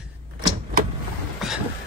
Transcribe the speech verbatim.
(no speech)